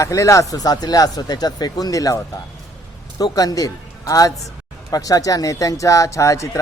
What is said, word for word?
टाकलेला असतो, साचलेला असतो, त्याच्यात फेकून दिला होता तो कंदील आज पक्षाच्या नेत्यांच्या छायाचित्र